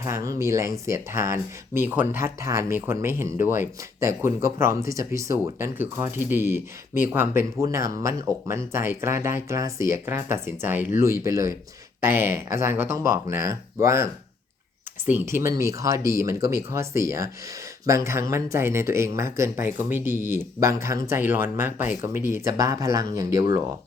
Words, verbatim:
ครั้งมีแรงเสียดทานมีคนทัดทานมีคนไม่เห็นด้วยแต่คุณก็พร้อมที่จะพิสูจน์นั่นคือข้อที่ดีมีความเป็นผู้นำมั่นอกมั่นใจกล้าได้กล้าเสียกล้าตัดสินใจลุยไปเลยแต่อาจารย์ก็ต้องบอกนะว่าสิ่งที่มันมีข้อดีมันก็มีข้อเสียบางครั้งมั่นใจในตัวเองมากเกินไปก็ไม่ดีบางครั้งใจร้อนมากไปก็ไม่ดีจะบ้าพลังอย่างเดียวหรอ